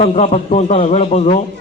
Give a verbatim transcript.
ತಂತ್ರ ಬಂತು ಅಂತ ನಾವು ಹೇಳ್ಬೋದು.